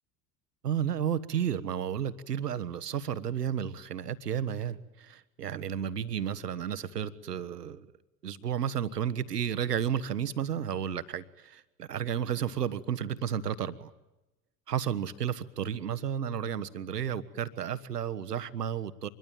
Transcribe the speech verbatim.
آه، لأ هو كتير، ما هو باقول لك كتير بقى ال السفر ده بيعمل خناقات ياما يعني، يعني لمّا بييجي مثلًا أنا سافرت أسبوع مثلًا وكمان جيت إيه، راجع يوم الخميس مثلًا، هاقول لك حاجة، لأ أرجع يوم الخميس المفروض أبقى أكون في البيت مثلًا تلاتة، أربعة حصل مشكلة في الطريق مثلًا، أنا وراجع من إسكندرية والكارتة قافلة وزحمة والط